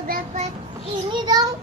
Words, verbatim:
Dapat ini dong.